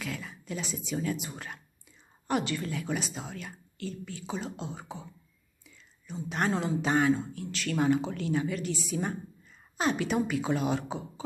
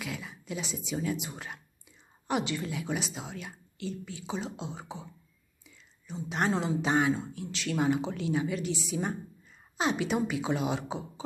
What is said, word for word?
Kela della sezione azzurra. Oggi vi leggo la storia Il piccolo orco. Lontano lontano, in cima a una collina verdissima, abita un piccolo orco